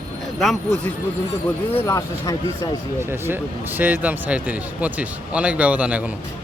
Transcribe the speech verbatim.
দাম পঁচিশ পর্যন্ত বলতে লাস্টে সাঁত্রিশ চাইছি, শেষ দাম সাঁত্রিশ। পঁচিশ অনেক ব্যবধান এখনো।